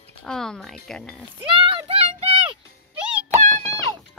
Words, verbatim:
Oh my goodness. No, Thunder! Be Thomas!